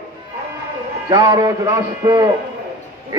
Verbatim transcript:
যা রোজ রাষ্ট্র